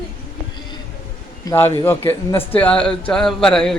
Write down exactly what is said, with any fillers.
നാവി okay next വരാം.